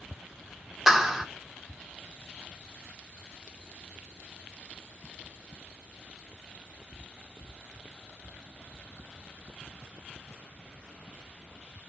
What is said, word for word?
(no speech)